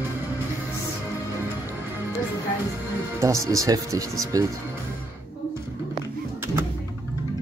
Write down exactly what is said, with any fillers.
Das ist ein geiles Bild. Das ist heftig, das Bild.